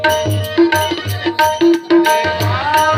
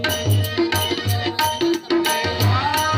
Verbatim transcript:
(no speech)